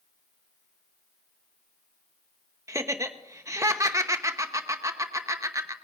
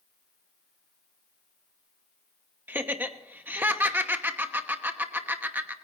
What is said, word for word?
(no speech)